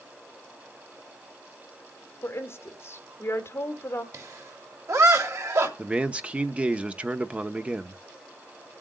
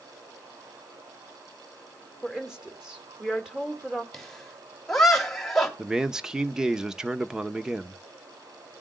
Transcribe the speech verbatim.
For instance, we are told that... The man's keen gaze was turned upon him again.